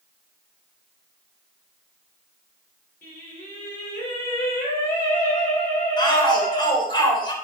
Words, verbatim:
Ow, ow, ow.